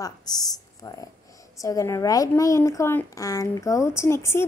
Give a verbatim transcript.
box for it. So we're gonna ride my unicorn and go to Nixie